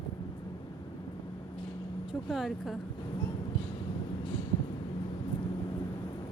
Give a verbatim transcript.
Çok harika.